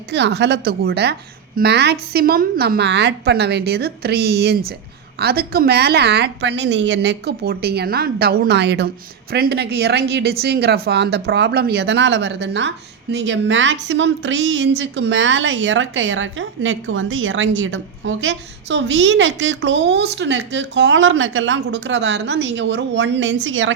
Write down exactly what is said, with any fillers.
Neck அகலத்து கூட maximum நம்ம add பண்ண வேண்டியது த்ரீ இன்ச். அதுக்கு மேலே ஆட் பண்ணி நீங்கள் நெக்கு போட்டிங்கன்னா டவுன் ஆகிடும். ஃப்ரண்ட் நெக்கு இறங்கிடுச்சுங்கிற அந்த ப்ராப்ளம் எதனால் வருதுன்னா, நீங்கள் மேக்ஸிமம் த்ரீ இன்ச்சுக்கு மேலே இறக்க இறக்க நெக்கு வந்து இறங்கிடும். Okay, so we neck, closed neck, collar நெக்கெல்லாம் கொடுக்குறதா இருந்தால் நீங்கள் ஒரு ஒன் இன்ச்சு இறக்கி